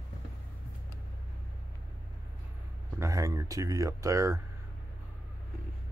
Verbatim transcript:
We're going to hang your T V up there.